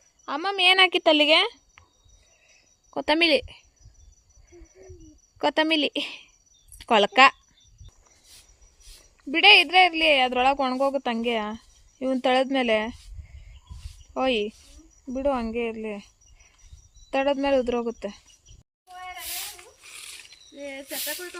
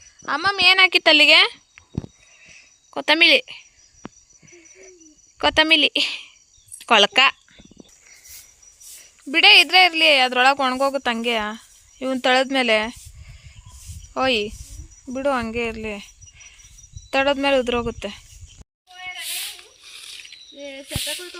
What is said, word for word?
ಅಮ್ಮಮ್ಮ ಏನು ಹಾಕಿತ್ತು ಅಲ್ಲಿಗೆ? ಕೊತ್ತಂಬರಿ ಕೊತ್ತಂಬರಿ ಕೊಳಕ ಬಿಡೆ ಇದ್ರೆ ಇರಲಿ, ಅದ್ರೊಳಗೆ ಒಣಗೋಗುತ್ತೆ ಹಂಗೆ. ಇವನ್ ತಳದ್ಮೇಲೆ ಓಯ್ ಬಿಡು, ಹಂಗೆ ಇರಲಿ, ತಳದ್ಮೇಲೆ ಉದ್ರೋಗುತ್ತೆ.